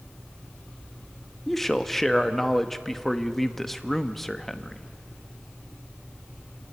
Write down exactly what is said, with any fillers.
You shall share our knowledge before you leave this room, Sir Henry.